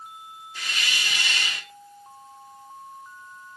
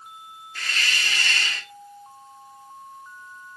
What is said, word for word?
(no speech)